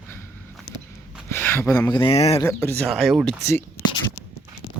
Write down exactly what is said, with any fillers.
അപ്പോൾ നമുക്ക് നേരെ ഒരു ചായ കുടിച്ച്